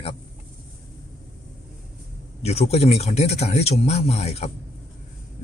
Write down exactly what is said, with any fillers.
ครับ YouTube ก็จะมีคอนเทนต์ต่างๆให้ชมมากมายครับ